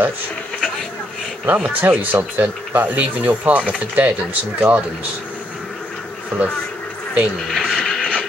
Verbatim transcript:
And I'm gonna tell you something about leaving your partner for dead in some gardens full of things.